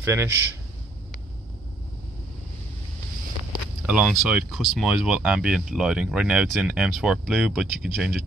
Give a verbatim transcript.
finish alongside customizable ambient lighting. Right now it's in M Sport Blue, but you can change it